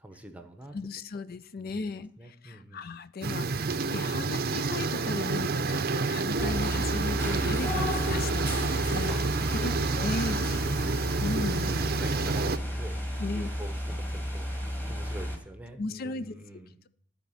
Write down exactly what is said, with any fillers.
楽しいだろうなって楽しちょっとそうです思いますね。ね。うんうん。ああ、でも、いや、ほんとにそういうところに、簡単に始めて出れたりとかしてる方がいるので、うん。そういった方がね、ね。こう参加すると面白いですよね。面うんうん白いですうん。けど